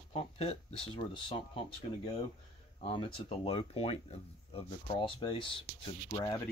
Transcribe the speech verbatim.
pump pit. This is where the sump pump's going to go. Um, it's at the low point of, of the crawl space to gravity.